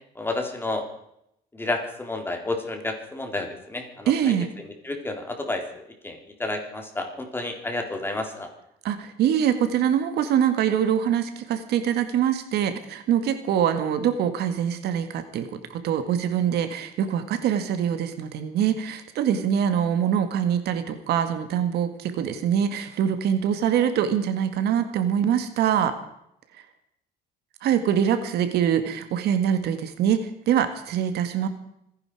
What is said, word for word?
ま、私のリラックス問題お家のリラックス問題をですね、あえの、解決にえ。導くようなアドバイス、意見いただきました。ほんとにありがとうございました。あ、いいえ、こちらの方こそなんか色々お話聞かせていただきまして、あの、結構あの、どこを改善したらいいかっていうことことをご自分でよく分かってらっしゃるようですのでね、ちょっとですね、あの、物を買いに行ったりとか、その暖房器具ですね、色々検討されるといいんじゃないかなって思いました。早くリラックスできるお部屋になるといいですね。では、失礼いたしま